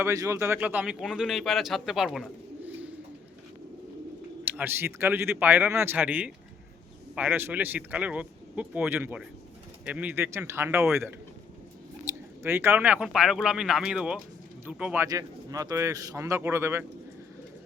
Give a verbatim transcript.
তবে চলতে থাকলে তো আমি কোনোদিন এই পায়রা ছাড়তে পারবো না। আর শীতকালে যদি পায়রা না ছাড়ি, পায়রা শরীরে শীতকালে রোদ খুব প্রয়োজন পড়ে, এমনি দেখছেন ঠান্ডা ওয়েদার, তো এই কারণে এখন পায়রাগুলো আমি নামিয়ে দেবো, দুটো বাজে, নয়তো সন্ধ্যা করে দেবে।